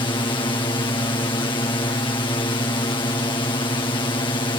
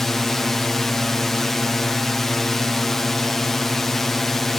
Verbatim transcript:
(no speech)